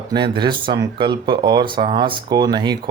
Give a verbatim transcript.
अपने दृढ़ संकल्प और साहस को नहीं